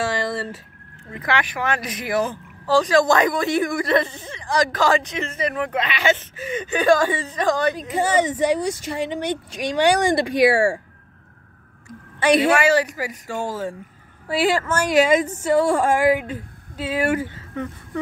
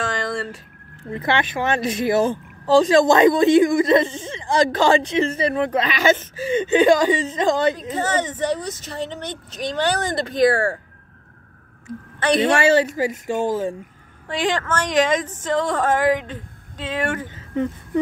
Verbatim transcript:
Island. We crash landed here. Also, why will you just unconscious in the grass? Because I was trying to make Dream Island appear. I Dream hit, Island's been stolen. I hit my head so hard, dude.